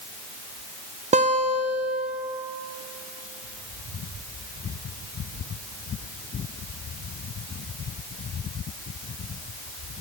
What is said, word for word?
(no speech)